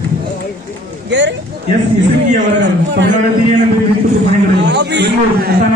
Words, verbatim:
S இசுங்கி அவர்கள் தமிழகத்திலே